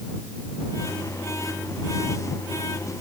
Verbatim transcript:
(no speech)